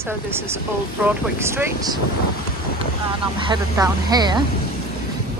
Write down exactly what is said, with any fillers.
So this is Old Broadwick Street and I'm headed down here